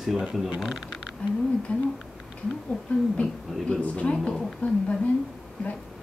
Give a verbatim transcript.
See what happened to your mouth? I don't know, cannot, cannot open big. Not able to open try to open, but then like